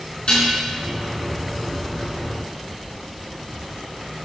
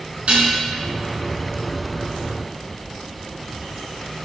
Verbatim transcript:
(no speech)